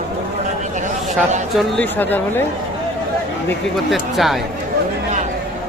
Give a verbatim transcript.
সাতচল্লিশ হাজার হলে বিক্রি করতে চায়।